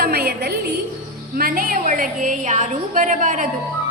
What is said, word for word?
ಸಮಯದಲ್ಲಿ ಮನೆಯ ಒಳಗೆ ಯಾರೂ ಬರಬಾರದು.